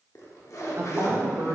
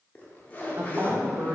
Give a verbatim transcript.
A phone